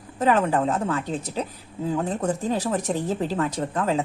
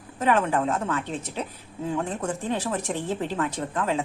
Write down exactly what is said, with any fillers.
ഒരളവുണ്ടാവുമല്ലോ, അത് മാറ്റി വെച്ചിട്ട് ഒന്നുകിൽ കുതിർത്തിയതിന് ശേഷം ഒരു ചെറിയ പിടി മാറ്റി വെക്കാം വെള്ളം